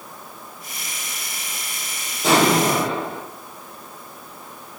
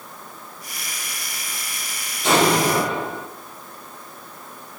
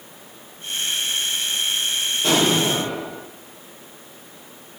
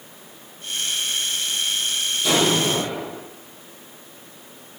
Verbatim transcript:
(no speech)